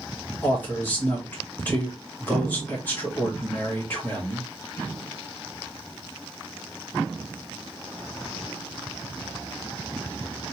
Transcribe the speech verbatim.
Author's note to those extraordinary twin.